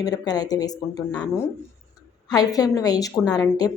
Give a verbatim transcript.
మిరపకాయలు అయితే వేసుకుంటున్నాను. హై ఫ్లేమ్లో వేయించుకున్నారంటే